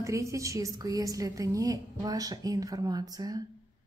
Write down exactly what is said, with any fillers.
Смотрите чистку, если это не ваша информация.